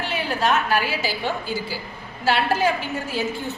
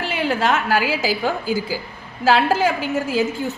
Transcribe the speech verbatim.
அண்டர்லேயில் தான் நிறைய டைப்பு இருக்குது. இந்த அண்டர்லே அப்படிங்கிறது எதுக்கு யூஸ்